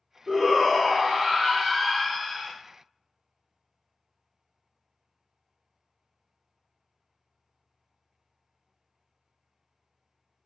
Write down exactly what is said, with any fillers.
(no speech)